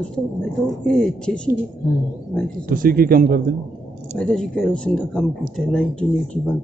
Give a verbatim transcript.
मैं तो ये ਇੱਥੇ ਸੀ ਮੈਂ ਤੁਸੀਂ ਕੀ ਕੰਮ ਕਰਦੇ ਹੋ? ਮੈਂ ਤਾਂ ਜੀ ਕੈਰੋਸਿਨ ਦਾ ਕੰਮ ਕੀਤਾ ਨਾइनटीन एटी वन